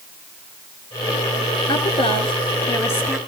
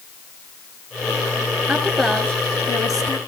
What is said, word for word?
Up above, there was